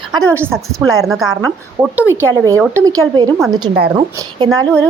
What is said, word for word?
അത് പക്ഷേ സക്സസ്ഫുൾ ആയിരുന്നു. കാരണം ഒട്ടുമിക്കാൽ പേര് ഒട്ടുമിക്കാൽ പേരും വന്നിട്ടുണ്ടായിരുന്നു. എന്നാലും ഒരു